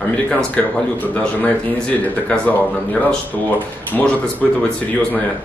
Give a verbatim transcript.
Американская валюта даже на этой неделе доказала нам не раз, что может испытывать серьезные